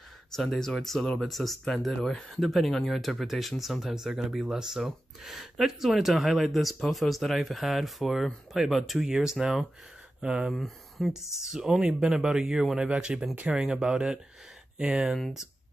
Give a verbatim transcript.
Sundays where it's a little bit suspended, or depending on your interpretation, sometimes they're going to be less so. I just wanted to highlight this pothos that I've had for probably about two years now. Um, it's only been about a year when I've actually been caring about it, and